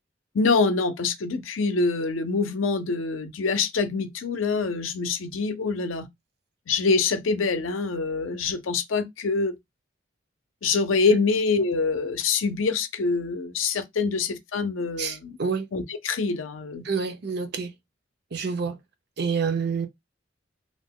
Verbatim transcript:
Non, non, parce que depuis le le mouvement de du hashtag MeToo là, heu, je me suis dit: «Oh là là, je l'ai échappé belle, hein», heu, je pense pas que j'aurais aimé, heu, subir ce que certaines de ces femmes, heu, Oui, ont décrit là, heu. ouais, mmh, OK, je vois et hem